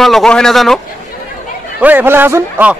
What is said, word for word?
লগৰ হয় নাজানো ঐ এফালে আহাচোন অ